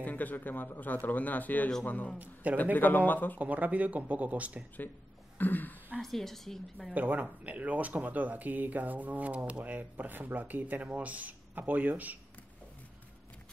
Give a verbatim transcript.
Dicen que es el que más... O sea, te lo venden así pues ellos cuando... Te lo venden te como, los mazos. Como rápido y con poco coste. Sí. Ah, sí, eso sí. Vale, vale. Pero bueno, luego es como todo. Aquí cada uno... Pues, por ejemplo, aquí tenemos apoyos.